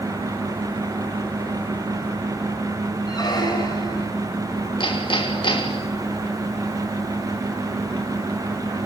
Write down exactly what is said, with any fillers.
(no speech)